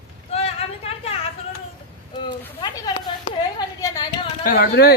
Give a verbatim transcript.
তো আমি কালকে আসলে ভাটি করে খেয়ে মানে দিয়ে নাই না